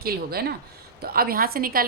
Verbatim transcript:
किल हो गए ना। तो अब यहाँ से निकाले